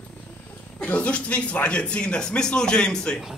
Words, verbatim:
Dosť už tvých sváděcí, nesmyslu, Jamesy.